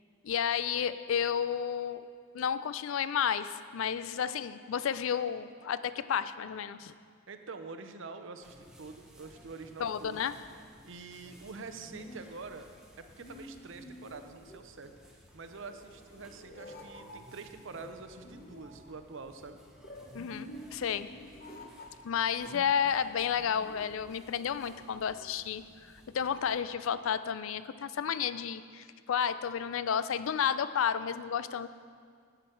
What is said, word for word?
E aí eu não continuei mais. Mas assim, você viu até que parte, mais ou menos? Então, o original eu assisti todo. Eu assisti o original todo, todo, né? E o recente agora, é porque tá meio estranho as temporadas, não sei o certo. Mas eu assisti o recente, eu acho que tem três temporadas, eu assisti duas do atual, sabe? Uhum, sei. Mas é, é bem legal, velho. Me prendeu muito quando eu assisti. Eu tenho vontade de voltar também. É que eu tenho essa mania de, tipo, ai, ah, tô vendo um negócio, aí do nada eu paro, mesmo gostando.